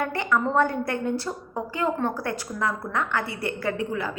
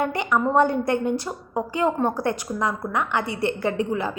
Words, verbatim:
అంటే అమ్మ వాళ్ళ ఇంటి దగ్గర నుంచి ఒకే ఒక మొక్క తెచ్చుకుందాం అనుకున్నా, అది ఇదే గడ్డి గులాబీ.